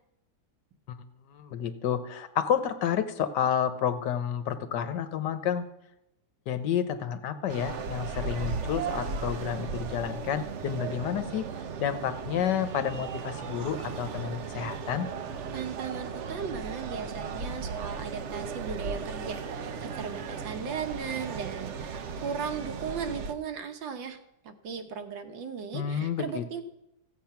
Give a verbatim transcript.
Mmm, begitu. Aku tertarik soal program pertukaran atau magang. Jadi tantangan apa ya yang sering muncul saat program itu dijalankan dan bagaimana sih dampaknya pada motivasi guru atau tenaga kesehatan? Tantangan utama biasanya soal adaptasi budaya kerja, keterbatasan dana, dan kurang dukungan lingkungan asal ya. Tapi program ini Hmm, begitu. terbukti